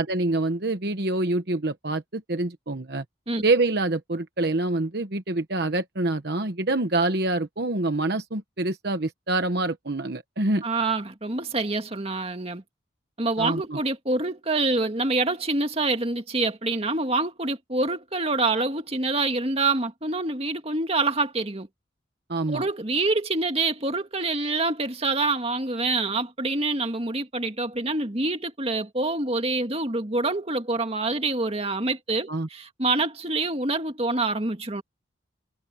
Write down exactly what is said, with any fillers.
அத நீங்க வந்து வீடியோ YouTubeல பார்த்து தெரிஞ்சுக்கோங்க. ம். தேவையில்லாத பொருட்களை எல்லாம் வந்து வீட்ட விட்டு அகற்றுனா தான் இடம் காலியா இருக்கும். உங்க மனசும் பெருசா விஸ்தாரமா இருக்கும்னாங்க. ஆ ரொம்ப சரியா சொன்னாங்க. நம்ம ஆமா. வாங்கக்கூடிய பொருட்கள் வந்து நம்ம இடம் சின்னசா இருந்துச்சு அப்படின்னா, நம்ம வாங்கக்கூடிய பொருட்களோட அளவு சின்னதா இருந்தா மட்டும் தான் அந்த வீடு கொஞ்சம் அழகா தெரியும். ஆமா. பொருள் வீடு சின்னது, பொருட்கள் எல்லாம் பெருசா தான் நான் வாங்குவேன் அப்படின்னு நம்ம முடிவு பண்ணிட்டோம் அப்படின்னா, அந்த வீட்டுக்குள்ள போம்போதே ஏதோ ஒரு குடோன்குள்ள போற மாதிரி ஒரு அமைப்பு ஆ. மனசுலயும் உணர்வு தோண ஆரம்பிச்சுரும்.